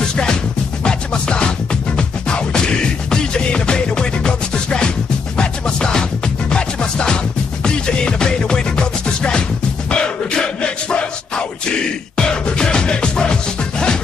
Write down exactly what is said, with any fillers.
to scrap, matching my style. Howard G, D J innovator when it comes to scrap, matching my style, matching my style. D J innovator when it comes to scrap. American Express, Howard G. American Express.